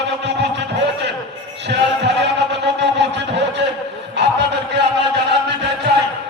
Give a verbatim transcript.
উপস্থিত হয়েছেন, শেয়ালখালী আমাদের মধ্যে উপস্থিত হয়েছেন, আপনাদেরকে আমরা জানান দিতে চাই